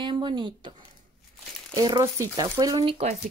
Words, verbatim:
Bien bonito. Es rosita. Fue el único así